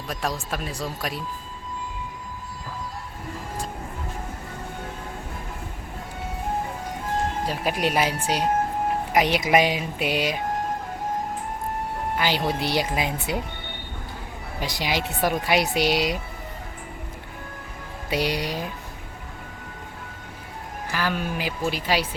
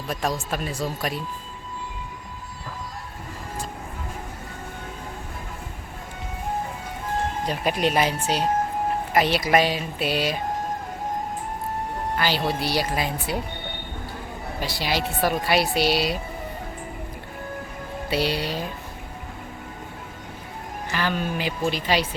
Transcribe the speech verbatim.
બતાવું તમને ઝૂમ કરીને. જો કેટલી લાઈન છે. આ એક લાઈન તે અહીં સુધી એક લાઈન છે. પછી અહીંથી શરૂ થાય છે તે આમ મેં પૂરી થાય છે.